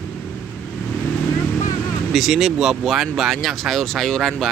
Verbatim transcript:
Di sini buah-buahan banyak, sayur-sayuran banyak.